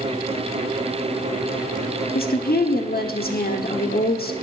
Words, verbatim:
His companion leant his hand on the old